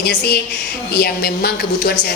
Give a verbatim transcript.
sih yang memang kebutuhan sehari